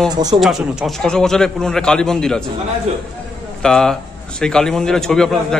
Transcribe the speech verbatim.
ছশো বছরের পুরনো কালী মন্দির আছে, তা সেই কালী মন্দিরের ছবি আপনারা